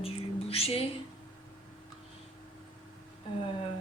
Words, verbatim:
du boucher. Euh,